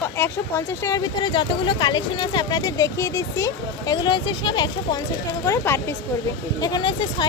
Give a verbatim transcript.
একশো পঞ্চাশ টাকার ভিতরে যতগুলো কালেকশন আছে আপনাদের দেখিয়ে দিচ্ছি। এগুলো হচ্ছে সব একশো পঞ্চাশ টাকা করে পার পিস পড়বে। এখানে হচ্ছে ছয়